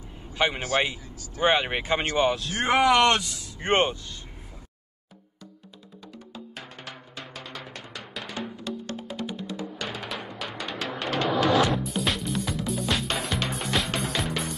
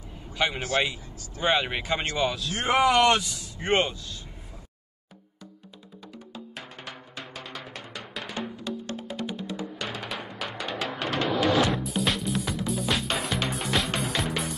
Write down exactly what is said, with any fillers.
Home and away. We're out of here. Come on, you ours. Yours. Yours.